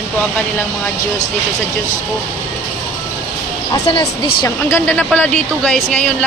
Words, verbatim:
po ang kanilang mga juice dito sa juice ko. Asa na dish yan? Ang ganda na pala dito guys. Ngayon lang.